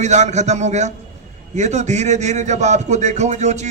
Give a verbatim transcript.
विधान खत्म हो गया। ये तो धीरे धीरे जब आपको देखो जो चीज